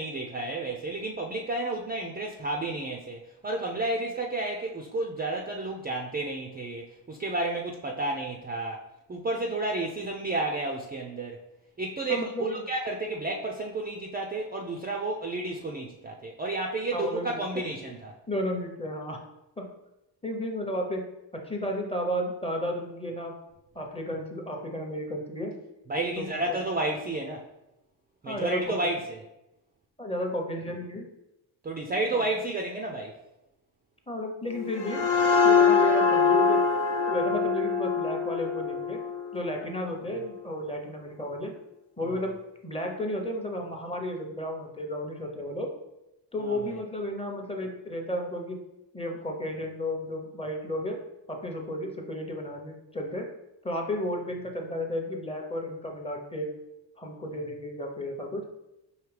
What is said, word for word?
नहीं देखा है वैसे, लेकिन पब्लिक का है ना उतना इंटरेस्ट था भी नहीं ऐसे। और कमला हैरिस का क्या है कि उसको ज़्यादातर लोग जानते नहीं थे, उसके बारे में कुछ पता नहीं था, ऊपर से थोड़ा रेसिज्म भी आ गया उसके अंदर। एक तो देखो वो लोग क्या करते कि ब्लैक पर्सन को नहीं जिताते और दूसरा वो लेडीज को नहीं जिताते, और यहाँ पे ये दोनों का कॉम्बिनेशन था। दोनों मतलब वहाँ पे अच्छी खासी तादाद उनके ना अफ्रीकन अफ्रीकन अमेरिकन के भाई, लेकिन ज्यादातर तो वाइट्स ही है ना, मेजॉरिटी तो वाइट्स है, ज्यादा पॉपुलेशन भी, तो डिसाइड तो वाइट्स ही करेंगे ना भाई। हाँ लेकिन फिर भी वैसा मतलब लेकिन बस ब्लैक वाले को देंगे जो लैटिनास होते हैं और लैटिन अमेरिका वाले, वो भी मतलब ब्लैक तो नहीं होते, मतलब हमारे ब्राउन होते हैं, ब्राउनिश होते हैं वो लोग, तो वो भी मतलब है ना मतलब एक रहता है उनको कि ये कॉकेशियन लोग जो वाइट लोग हैं अपनी सुपीरियरिटी बनाने चलते हैं, तो वहाँ पे वोट बैंक का चलता रहता है कि ब्लैक और इनका मिला के हमको दे देंगे या फिर ऐसा कुछ।